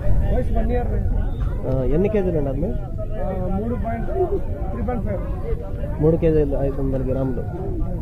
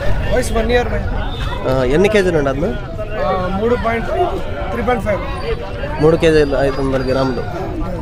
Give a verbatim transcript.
వయసు one year. ఎన్ని కేజీలు అండి అన్న? మూడు పాయింట్ త్రీ పాయింట్ ఫైవ్ మూడు కేజీలు ఐదు వందల గ్రాములు.